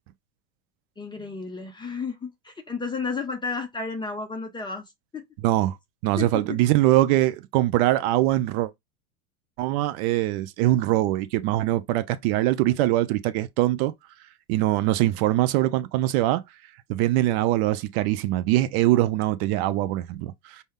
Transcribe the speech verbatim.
Increíble. Entonces no hace falta gastar en agua cuando te vas. No, no hace falta. Dicen luego que comprar agua en Ro- Roma es, es un robo y que más o menos para castigarle al turista, luego al turista que es tonto y no, no se informa sobre cuándo, cuándo se va, venden el agua luego así carísima, diez euros una botella de agua, por ejemplo.